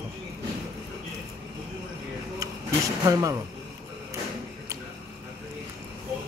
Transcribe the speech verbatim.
이십팔만 원.